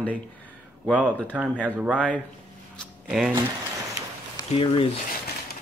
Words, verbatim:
Monday. Well, the time has arrived, and here is